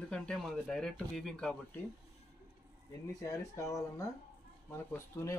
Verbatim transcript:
ఎందుకంటే మనది direct weaving కాబట్టి ఎన్ని శారీస్ కావాలన్నా మనకు వస్తూనే